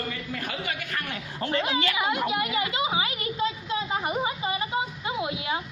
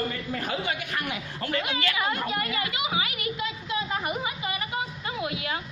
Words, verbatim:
Mày, mày thử coi cái khăn này, không để tao nhét vào họng mày. Giờ chú hỏi đi coi, coi tao thử hết coi nó có có mùi gì không?